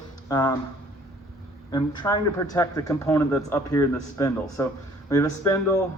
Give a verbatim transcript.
um, I'm trying to protect the component that's up here in the spindle. So we have a spindle,